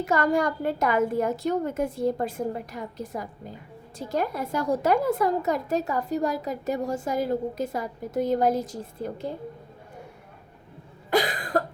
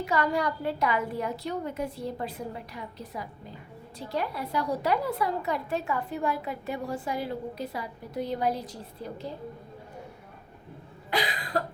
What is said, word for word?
काम है आपने टाल दिया, क्यों? बिकॉज़ ये पर्सन बैठा है आपके साथ में, ठीक है। ऐसा होता है ना, ऐसा हम करते हैं, काफ़ी बार करते हैं बहुत सारे लोगों के साथ में। तो ये वाली चीज़ थी, ओके।